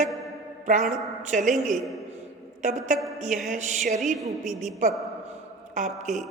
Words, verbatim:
तक प्राण चलेंगे तब तक यह शरीर रूपी दीपक आपके